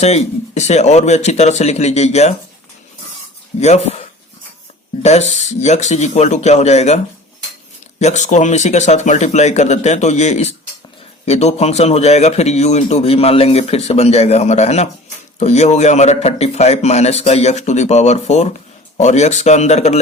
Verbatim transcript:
इसे और भी अच्छी तरह से लिख लीजिएगा, F dash x is equal to क्या हो जाएगा, यक्स को हम इसी के साथ मल्टीप्लाई कर देते हैं तो ये इस ये दो फंक्शन हो जाएगा, फिर u इंटू भी मान लेंगे, फिर से बन जाएगा हमारा, है ना। तो ये हो गया हमारा थर्टी फाइव माइनस का x to the power four, और यक्स का अंदर कर